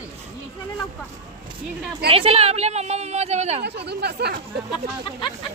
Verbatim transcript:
चला आपल्या mamma mamma जवळ जा. शोधून बसा.